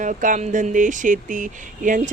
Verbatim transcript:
कामधंदे शेती यांच्या